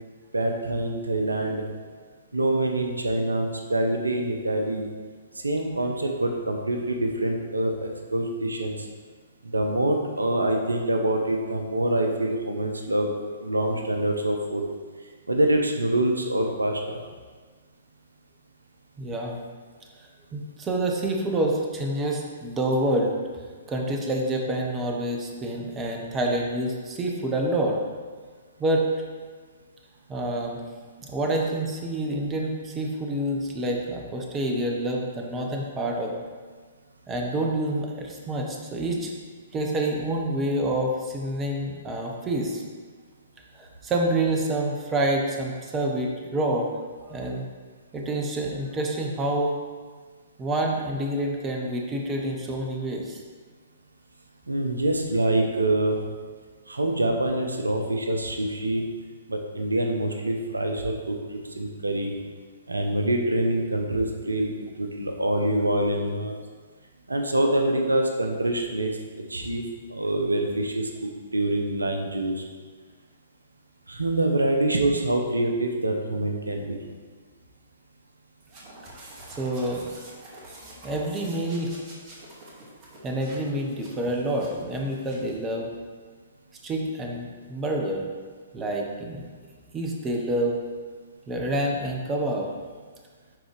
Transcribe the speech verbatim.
Patron, Thailand, Phnom in China, spaghetti in Italy. Same concept but completely different uh, expeditions. The more uh, I think about it, the more I feel humans love long standards of food, whether it's noodles or pasta. Yeah. So the seafood also changes the world. Countries like Japan, Norway, Spain, and Thailand use seafood a lot. But uh, what I can see, Indian seafood use like uh, coastal area love the northern part of and don't use mu- as much. So each place has its own way of seasoning uh, fish. Some grill, some fried, some serve it raw, and it is interesting how one ingredient can be treated in so many ways. Mm, just like uh, how Japanese raw fish as sushi, but Indian mostly fries or cooked it in curry, and Mediterranean countries grill with l- olive oil and herbs. And South America's countries makes a chief uh, where fish is cooked during lime juice. And the variety shows how creative the human can be. So every meal and every meal differ a lot. In America, they love steak and burger. Like in East, they love lamb and kebab.